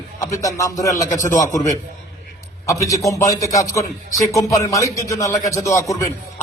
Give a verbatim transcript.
আপনি তার নাম ধরে আল্লাহর কাছে দোয়া করবেন। আপনি যে কোম্পানিতে কাজ করেন সেই কোম্পানির মালিকদের জন্য আল্লাহর কাছে দোয়া করবেন।